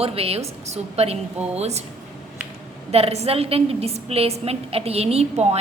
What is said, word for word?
four waves superimposed. The resultant displacement at any point